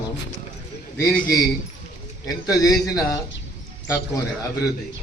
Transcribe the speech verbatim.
దీనికి ఎంత చేసినా తక్కువనే అభివృద్ధి.